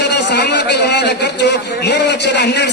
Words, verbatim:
ಸಾಮೂಹಿಕ ವಿವಾಹದ ಖರ್ಚು ಮೂರು ಲಕ್ಷದ ಹನ್ನೆರಡು